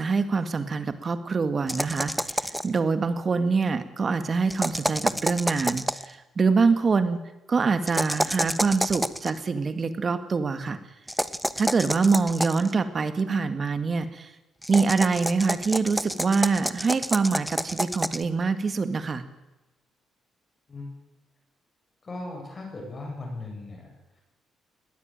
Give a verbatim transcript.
ให้ความสำคัญกับครอบครัวนะคะโดยบางคนเนี่ยก็อาจจะให้ความสนใจกับเรื่องงานหรือบางคนก็อาจจะหาความสุขจากสิ่งเล็กๆรอบตัวค่ะถ้าเกิดว่ามองย้อนกลับไปที่ผ่านมาเนี่ยมีอะไรไหมคะที่รู้สึกว่าให้ความหมายกับชีวิตของตัวเองมากที่สุดนะคะอืมก็ถ้าเกิดว่าวันหนึ่งเนี่ย